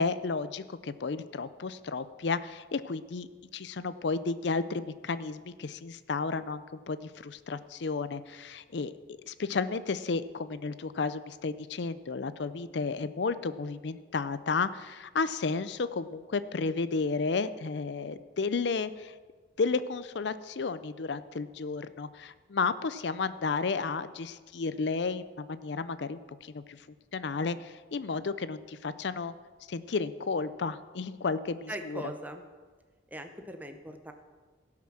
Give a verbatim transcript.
è logico che poi il troppo stroppia e quindi ci sono poi degli altri meccanismi che si instaurano, anche un po' di frustrazione e e specialmente se, come nel tuo caso mi stai dicendo, la tua vita è è molto movimentata, ha senso comunque prevedere, ehm, delle delle consolazioni durante il giorno, ma possiamo andare a gestirle in una maniera magari un pochino più funzionale, in modo che non ti facciano sentire in colpa in qualche Sai misura. cosa? E anche per me è importa